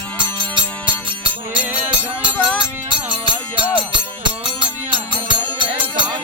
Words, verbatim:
(no speech)